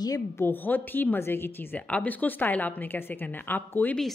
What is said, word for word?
ये बहुत ही मज़े की चीज़ है। अब इसको स्टाइल आपने कैसे करना है, आप कोई भी